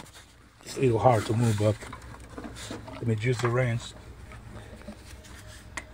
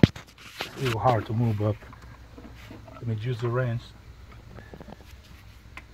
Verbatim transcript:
It's a little hard to move, but let me use the reins.